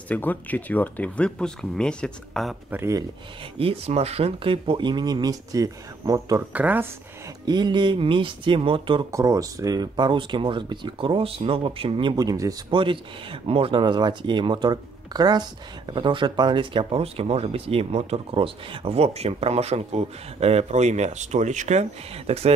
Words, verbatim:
Год, четвертый выпуск, месяц апрель. И с машинкой по имени Misty Motorcross или Misty Motorcross. По-русски может быть и кросс, но в общем не будем здесь спорить. Можно назвать и Motorcross, потому что это по-английски, а по-русски может быть и Motorcross. В общем, про машинку, э, про имя Столечко, так сказать.